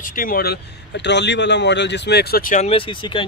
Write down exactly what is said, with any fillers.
H T model, trolley वाला model जिसमें एक सौ छियानवे सीसी का